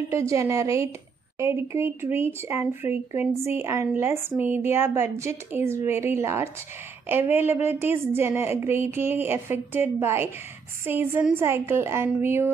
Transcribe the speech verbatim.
to generate adequate reach and frequency unless media budget is very large. Availability is gener- greatly affected by season cycle and viewer